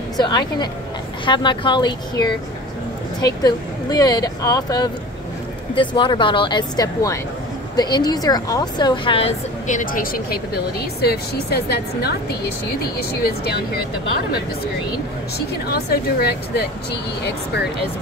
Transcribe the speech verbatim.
So I can have my colleague here take the lid off of this water bottle as step one. The end user also has annotation capabilities, so if she says that's not the issue, the issue is down here at the bottom of the screen, she can also direct the G E expert as well.